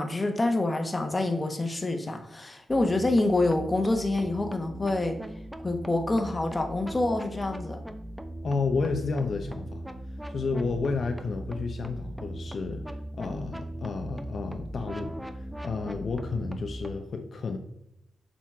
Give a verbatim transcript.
就是，但是我还是想在英国先试一下，因为我觉得在英国有工作经验，以后可能会回国更好找工作，是这样子。哦，我也是这样子的想法，就是我未来可能会去香港或者是呃呃呃大陆，呃，我可能就是会可能